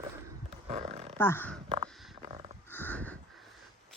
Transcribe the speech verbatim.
ป่ะ